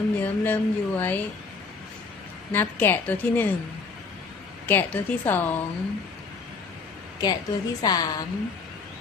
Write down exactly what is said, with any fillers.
เริ่มเยิ้มเริ่มย้วยนับแกะตัวที่หนึ่งแกะตัวที่สองแกะตัวที่สาม